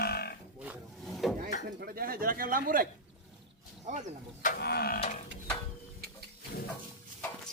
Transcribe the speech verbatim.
જાય છે થોડે જાય જરા કે લાંબુ રાખ આવા દે લાંબુ